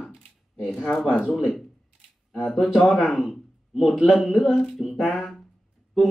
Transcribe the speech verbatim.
thể thao và du lịch. À, tôi cho rằng một lần nữa chúng ta